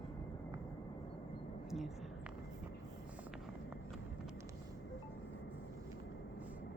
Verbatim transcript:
เนี่ยค่ะ